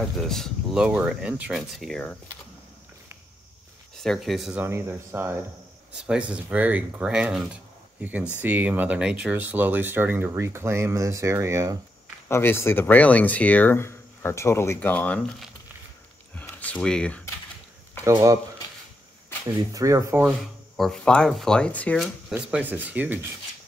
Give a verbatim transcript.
This lower entrance here, staircases on either side. This place is very grand. You can see Mother Nature slowly starting to reclaim this area. Obviously the railings here are totally gone. So we go up maybe three or four or five flights here. This place is huge.